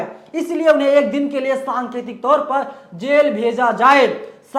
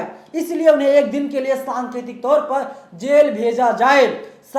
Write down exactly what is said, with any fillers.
इसलिए उन्हें एक दिन के लिए सांकेतिक तौर पर जेल भेजा जाए।